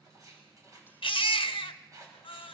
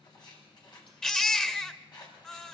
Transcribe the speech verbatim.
(no speech)